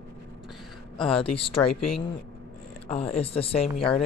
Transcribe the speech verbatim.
Uh, the striping uh, is the same yardage